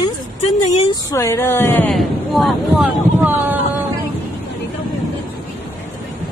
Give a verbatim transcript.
真的淹水了哎！哇哇哇！